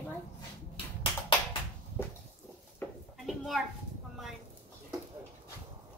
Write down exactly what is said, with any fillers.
What? I need more on mine.